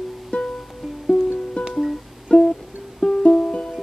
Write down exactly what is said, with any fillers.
(no speech)